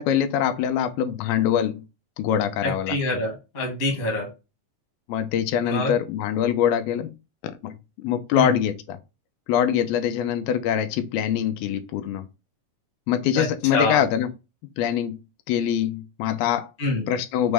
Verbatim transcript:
पहिले तर आपल्याला आपलं भांडवल गोळा करावं अगदी लागतं. खरं, अगदी खरं. मग मग? त्याच्यानंतर भांडवल गोळा केलं. मग मग प्लॉट हं. घेतला. प्लॉट घेतला त्याच्यानंतर घराची प्लॅनिंग केली पूर्ण. मग अच्छा. त्याच्यामध्ये काय होतं ना, प्लॅनिंग केली. मग आता हं. प्रश्न उभा